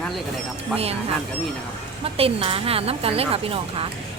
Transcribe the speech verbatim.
งานเลยก็ได้ครับบัตรงานก็มีนะครับมาเต้นหนาหานน้ำกันเลยค่ะพี่น้องค่ะ